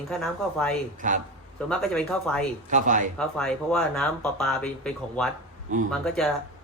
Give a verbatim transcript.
ค่าน้ำค่าไฟครับส่วนมากก็จะเป็นค่าไฟค่าไฟค่าไฟเพราะว่าน้ำประปาเป็นเป็นของวัดมันก็จะ